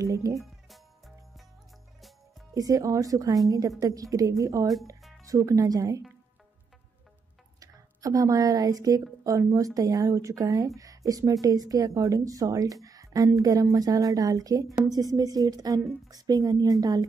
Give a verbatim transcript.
लेंगे। इसे और सुखाएंगे जब तक कि ग्रेवी और सूख ना जाए। अब हमारा राइस केक ऑलमोस्ट तैयार हो चुका है। इसमें टेस्ट के अकॉर्डिंग सॉल्ट एंड गरम मसाला डाल के हम sesame seeds and spring onion डाल